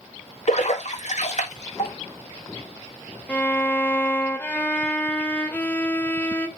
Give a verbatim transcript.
(no speech)